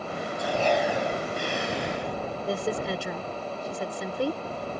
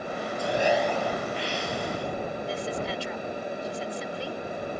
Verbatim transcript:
"This is Edra," she said simply.